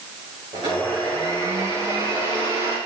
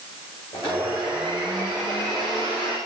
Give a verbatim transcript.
(no speech)